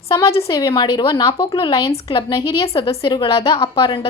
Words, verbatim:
ಸಮಾಜ ಸೇವೆ ಮಾಡಿರುವ ನಾಪೋಕ್ಲು ಲಯನ್ಸ್ ಕ್ಲಬ್ನ ಹಿರಿಯ ಸದಸ್ಯರುಗಳಾದ ಅಪ್ಪಾರಂಡ